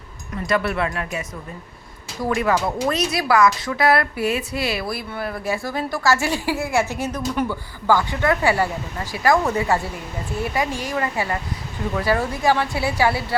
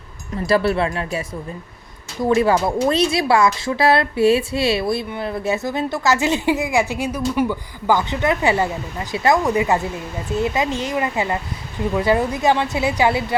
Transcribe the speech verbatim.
Double burner gas oven. তো ওরে বাবা, ওই যে বাক্সটার পেয়েছে, ওই গ্যাস ওভেন তো কাজে লেগে গেছে, কিন্তু বাক্সটার ফেলা গেল না, সেটাও ওদের কাজে লেগে গেছে। এটা নিয়েই ওরা খেলা শুরু করেছে। আর ওদিকে আমার ছেলে চালের